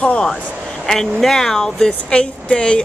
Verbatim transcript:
pause. And now this eighth day